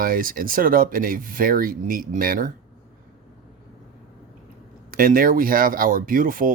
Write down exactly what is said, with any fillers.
and set it up in a very neat manner. And there we have our beautiful